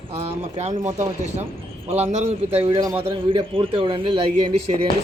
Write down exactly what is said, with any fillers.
మా ఫ్యామిలీ మొత్తం వచ్చేసినాం. వాళ్ళందరూ చూపిస్తాయి వీడియోలో మాత్రం. వీడియో పూర్తిగా చూడండి, లైక్ చేయండి, షేర్ చేయండి.